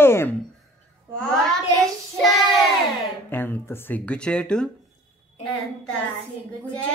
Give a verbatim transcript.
What is shame? ఎంత సిగ్గుచేటు ఎంత సిగ్గుచేటు